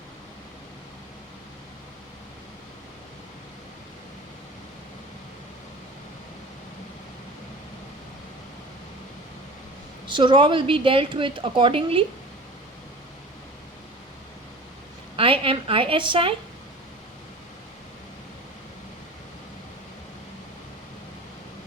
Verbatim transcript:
So Ra will be dealt with accordingly. I am I S I.